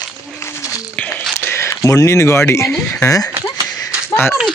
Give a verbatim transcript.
ಮಣ್ಣಿನ ಗಾಡಿ ಹಾಂ